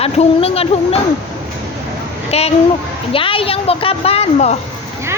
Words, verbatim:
อันถุงนึงอันถุงนึงแกงยายยังบอกกลับบ้านบ่